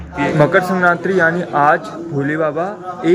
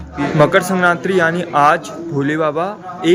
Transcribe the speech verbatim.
मकर संक्रांति यानी आज भोले बाबा एक